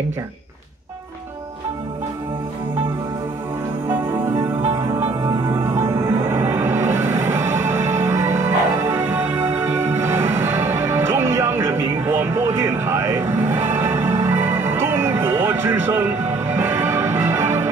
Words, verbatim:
延展。中央人民广播电台，中国之声。